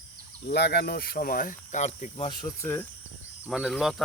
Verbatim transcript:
লাগানোর সময় কার্তিক মাস হচ্ছে মানে লতা